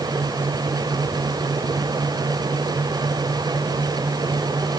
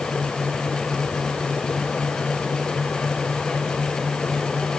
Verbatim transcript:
(no speech)